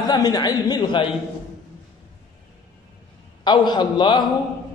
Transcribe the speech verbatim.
min ilmil ghaib auha Allahu